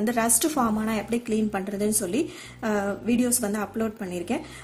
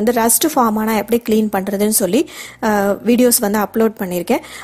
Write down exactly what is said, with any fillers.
இந்த rust form ஆனா எப்படி க்ளீன் பண்றதுன்னு சொல்லி வீடியோஸ் வந்து அப்லோட் பண்ணியிருக்கேன்.